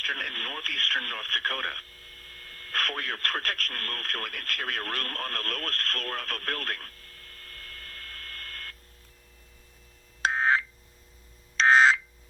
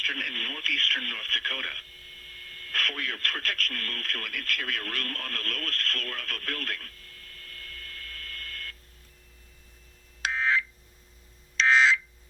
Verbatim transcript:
and northeastern North Dakota. For your protection, move to an interior room on the lowest floor of a building.